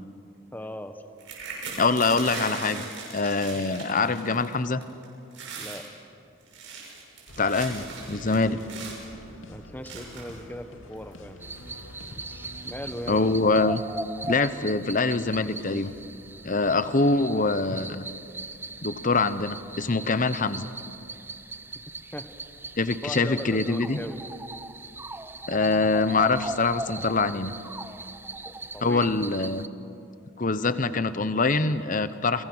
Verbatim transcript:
اه. اقول اقول لك على حاجه. آه عارف جمال حمزه لا بتاع الاهلي والزمالك؟ ما سمعتش اسمه قبل كده في الكوره فاهم. ماله يعني؟ هو لعب في, في الاهلي والزمالك تقريبا. آه اخوه آه دكتور عندنا اسمه كمال حمزه. شايف الك- طبعا شايف يلا الكرياتيفيتي دي؟ زملكاوي. آه ما اعرفش الصراحه بس مطلع عينينا. هو طبيعي. ال- كويزاتنا كانت اونلاين. آه، اقترح